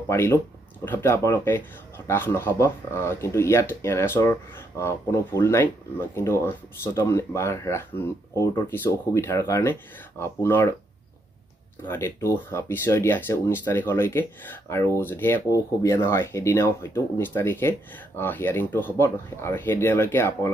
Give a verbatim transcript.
পাৰিলো তথাপিতো আপোনালোকে হতাশ নহব কিন্তু ইয়াত এনএছৰ কোনো ভুল নাই কিন্তু উচ্চতম বা কোৰ্টৰ কিছু অসুবিধাৰ কাৰণে পুনৰ ডেটটো পিছুৱাই দিয়া হৈছে ঊনৈশ তাৰিখলৈকে আৰু যদি একো অসুবিধা নহয় সেইদিনাও হয়তো ঊনৈশ তাৰিখে হিয়াৰিংটো হ'ব আৰু সেইদিনালৈকে আপোনালোকে